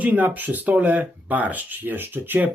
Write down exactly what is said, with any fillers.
Godzina przy stole, barszcz jeszcze ciepły.